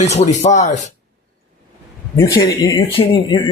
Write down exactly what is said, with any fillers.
twenty twenty-five, you can't, you, you can't even, you,